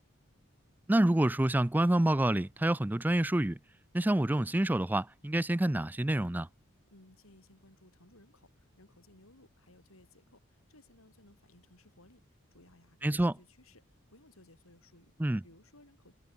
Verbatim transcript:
那如果说像官方报告里它有很多专业术语，那像我这种新手的话，应该先看哪些内容呢？嗯，建议先关注常住人口、人口净流入，还有就业结构，这些呢最能反映城市活力。主要呀看数没错。据趋势，不用纠结所有术语。嗯，比如说人口